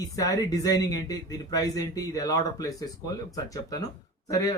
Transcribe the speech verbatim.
ఈ శారీ డిజైనింగ్ ఏంటి, దీని ప్రైస్ ఏంటి, ఇది ఎలా ఆర్డర్ ప్లేస్ చేసుకోవాలి ఒకసారి చెప్తాను. సరే